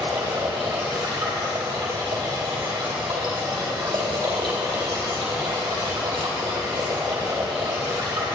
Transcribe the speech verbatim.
(no speech)